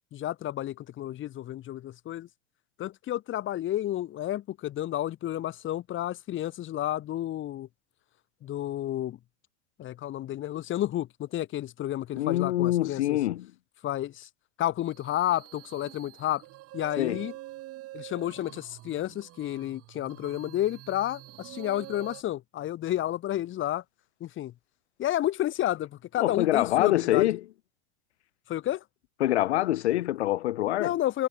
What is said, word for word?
Já trabalhei com tecnologia, desenvolvendo jogo das coisas. Tanto que eu trabalhei em uma época dando aula de programação para as crianças lá do, do é, qual é o nome dele, né? Luciano Huck. Não tem aqueles programas que ele faz lá com as Hum, crianças, sim, que faz cálculo muito rápido, ou que soletra muito rápido. E aí sei. ele chamou justamente essas crianças que ele tinha lá no programa dele para assistir aula de programação. Aí eu dei aula para eles lá, enfim. E aí é muito diferenciada, porque Pô, cada foi um tem sua gravado isso habilidade. aí? Foi o quê? Foi gravado isso aí? Foi para foi pro Não, ar? não, foi